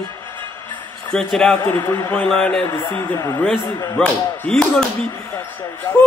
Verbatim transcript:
Stretch it out to the three-point line as the season progresses. Bro, he's going to be...